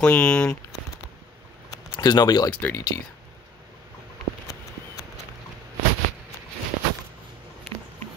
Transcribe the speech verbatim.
clean, because nobody likes dirty teeth.